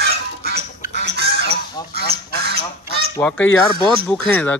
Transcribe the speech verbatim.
वाकई यार बहुत भूखे हैं।